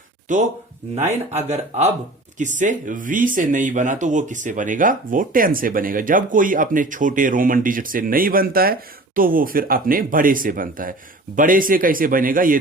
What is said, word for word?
तो नाइन अगर अब किससे V से नहीं बना तो वो किससे बनेगा, वो टेन से बनेगा। जब कोई अपने छोटे रोमन डिजिट से नहीं बनता है तो वो फिर अपने बड़े से बनता है। बड़े से कैसे बनेगा ये